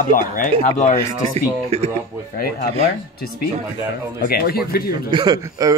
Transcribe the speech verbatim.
Hablar, right? Hablar is to speak. Grew up with right? Hablar? To speak? So my dad only okay.